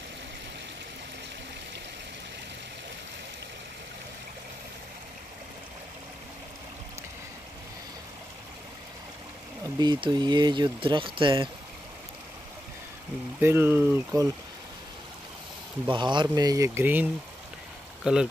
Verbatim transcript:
अभी तो ये जो दरख्त है बिल्कुल बाहर में ये ग्रीन कलर